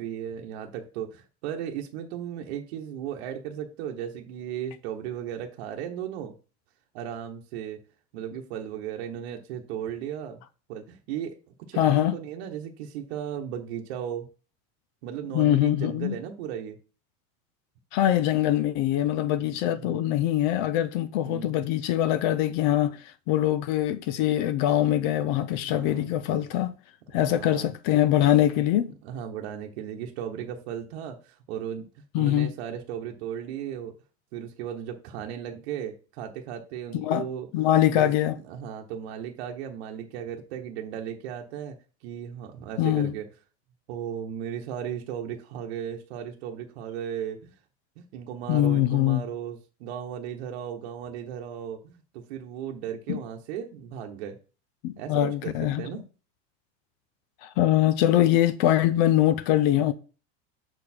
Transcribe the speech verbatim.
भी है यहाँ तक तो। पर इसमें तुम एक चीज वो ऐड कर सकते हो, जैसे कि ये स्ट्रॉबेरी वगैरह खा रहे हैं दोनों आराम से, मतलब कि फल वगैरह इन्होंने अच्छे से तोड़ लिया। फल ये कुछ हाँ हाँ। ऐसा तो नहीं है ना जैसे किसी का बगीचा हो, मतलब हम्म नॉर्मली हम्म जंगल हम्म। है ना पूरा ये। हाँ ये जंगल में ही है, मतलब बगीचा तो नहीं है। अगर तुम कहो तो हम्म। बगीचे वाला कर दे कि हाँ वो लोग किसी गांव में गए, वहां पे स्ट्रॉबेरी का फल था, ऐसा कर हाँ सकते हैं बढ़ाने के लिए। हाँ, बढ़ाने के लिए कि स्ट्रॉबेरी का फल था और वो- हम्म उन्होंने हम्म। सारे स्ट्रॉबेरी तोड़ लिए। फिर उसके बाद जब खाने लग गए, खाते खाते मा, उनको मालिक आ कैसे, गया। हाँ तो मालिक आ गया। मालिक क्या करता है कि डंडा लेके आता है कि हाँ ऐसे हम्म। करके, ओ मेरी सारी स्ट्रॉबेरी खा गए, सारी स्ट्रॉबेरी खा गए, इनको मारो हम्म इनको हम्म। मारो, गांव वाले इधर आओ, गांव वाले इधर आओ। तो फिर वो डर के वहां से भाग गए। ऐसा कुछ भाग कर गए सकते हैं हाँ। ना। हाँ, चलो ये पॉइंट मैं नोट कर लिया हूँ।